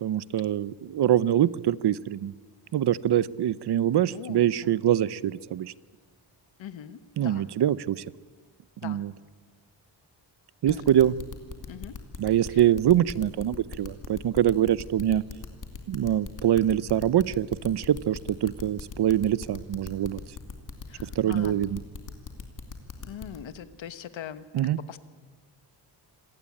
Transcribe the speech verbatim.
Потому что ровная улыбка только искренняя. Ну, потому что когда искренне улыбаешься, у тебя еще и глаза щурятся обычно. Мгм. Ну, не у Да, тебя, вообще у всех. да. Ну, вот. Есть такое дело. Мгм. А если вымученная, то она будет кривая. Поэтому, когда говорят, что у меня м, половина лица рабочая, это в том числе потому, что только с половины лица можно улыбаться, что второй не было Ага. видно. М, это, то есть это как бы Мгм. пос-